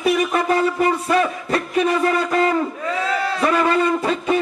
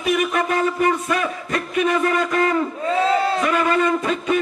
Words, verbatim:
কপাল পড়ছে ঠিক কিনা জোরে কোন জোরে বলেন ঠিক।